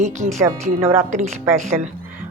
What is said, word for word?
की सब्जी नवरात्रि स्पेशल